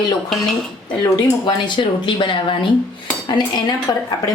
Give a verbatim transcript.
લોખંડની લોઢી મૂકવાની છે રોટલી બનાવવાની અને એના પર આપણે